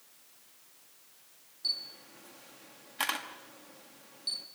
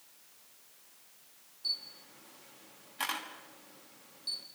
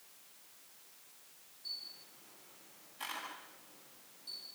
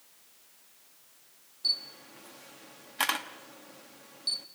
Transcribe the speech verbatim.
(no speech)